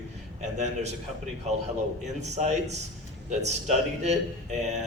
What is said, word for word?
And then there's a company called Hello Insights that studied it, and